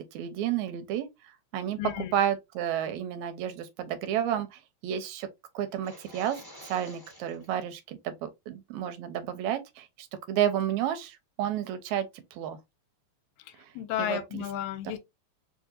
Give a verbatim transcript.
эти льдины, льды, они Мгм. покупают, э, именно одежду с подогревом. Есть еще какой-то материал специальный, который в варежки добав можно добавлять, что когда его мнешь, он излучает тепло. И Да, я вот из поняла. та Есть